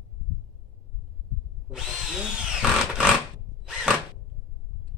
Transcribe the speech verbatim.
(no speech)